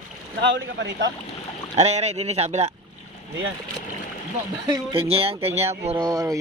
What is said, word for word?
Nakahuli ka pa rito? Aray, aray, din sa kabila. Diyan. Kanya yan, kanya, puro